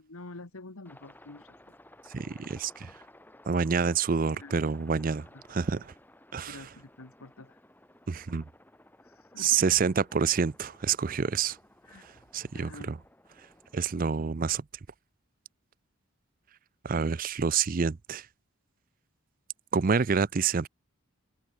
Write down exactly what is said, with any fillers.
No, la segunda mejor. Tienes razón. Sí, es que bañada en sudor, Ya, pero bañada. pero teletransportada. Ujú. sesenta por ciento escogió eso. Sí, yo Ah, creo. Es lo más óptimo. A ver, lo siguiente. Comer gratis en